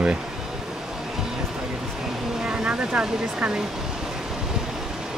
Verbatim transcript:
Yeah, another target is coming.